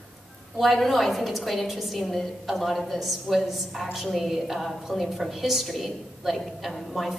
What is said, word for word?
Well, I don't know. I think it's quite interesting that a lot of this was actually uh, pulling from history. Like um, my